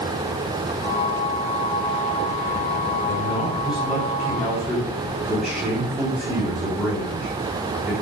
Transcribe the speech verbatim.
And not whose left King Alfred, but shameful tears of rage.